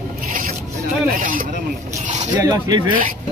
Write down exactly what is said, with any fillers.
இதான் ஸ்லைஸு.